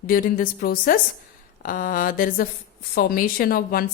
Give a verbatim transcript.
During this process, uh, there is a f- formation of one